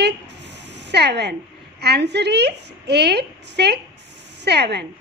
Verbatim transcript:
six, seven. Answer is eight, six, seven.